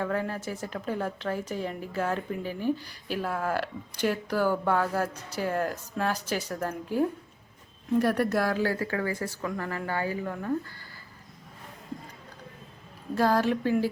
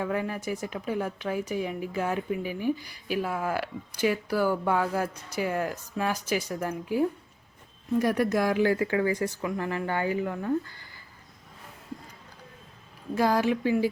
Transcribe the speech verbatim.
ఎవరైనా చేసేటప్పుడు ఇలా ట్రై చేయండి. గారెపిండిని ఇలా చేత్తో బాగా చే స్మాష్ చేసేదానికి. ఇంకైతే గారెలు అయితే ఇక్కడ వేసేసుకుంటున్నానండి ఆయిల్లోన. గారెల పిండి